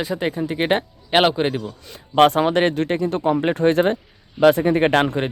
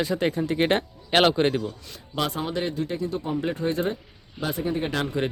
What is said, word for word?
সাথে এখান থেকে এটা অ্যালাউ করে দিব। বাস আমাদের এই দুইটা কিন্তু কমপ্লিট হয়ে যাবে। বাস এখান থেকে ডান করে